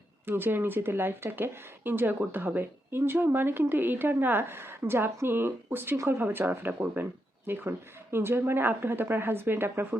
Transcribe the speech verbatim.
নিজেরা নিজেদের লাইফটাকে এনজয় করতে হবে। এনজয় মানে কিন্তু এটা না যে আপনি উচ্ছৃঙ্খলভাবে চলাফেরা করবেন। দেখুন, এনজয় মানে আপনি হয়তো আপনার হাজব্যান্ড, আপনার